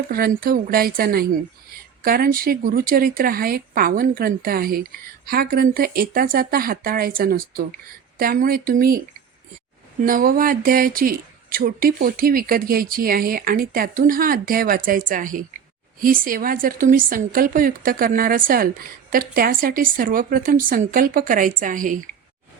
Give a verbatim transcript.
ग्रंथ उघडायचा नाही, कारण श्री गुरुचरित्र हा एक पावन ग्रंथ आहे. हा ग्रंथ येता जाता हाताळायचा नसतो. त्यामुळे तुम्ही नववा अध्यायाची छोटी पोथी विकत घ्यायची आहे आणि त्यातून हा अध्याय वाचायचा आहे. ही सेवा जर तुम्ही संकल्पयुक्त करणार असाल तर त्यासाठी सर्वप्रथम संकल्प करायचा आहे.